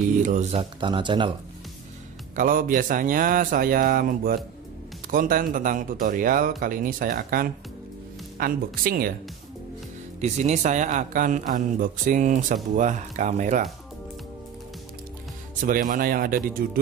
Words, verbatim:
di Rozak Tanah Channel. Kalau biasanya saya membuat konten tentang tutorial, kali ini saya akan unboxing ya. Di sini saya akan unboxing sebuah kamera. Sebagaimana yang ada di judul